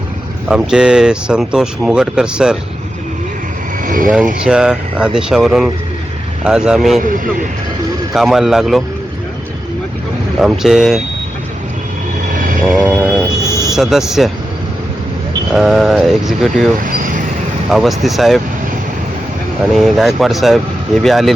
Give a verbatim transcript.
आमचे संतोष मुगटकर सर यांच्या आदेशावरून आज आम्ही कामाला लागलो। आमचे सदस्य एक्झिक्युटिव्ह अवस्थी साहेब आणि गायकवाड साहेब हे बी आले।